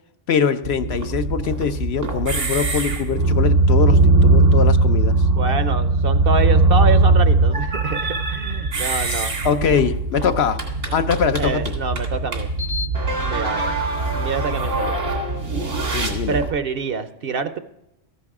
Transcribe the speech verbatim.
pero el treinta y seis por ciento decidió comer brócoli cubierto de chocolate todos los, todo, todas las comidas. Bueno, son todos ellos, todos ellos son raritos. No, no. Ok, me toca. Ah, no, espera, te toca eh, a ti. No, me toca a mí. Mira, mira esta que me salió. ¿Preferirías tirarte